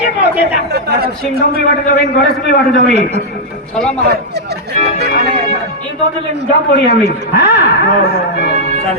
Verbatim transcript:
सिंघम बाटे जाबे गणेश बाटे जाबे चलो महाराज ई दो दिन जा पड़ी हमें हां